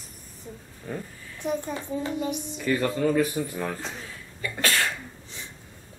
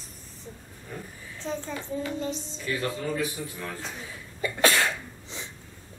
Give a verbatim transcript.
警察のレッスン。警察のレッスンって何ですか？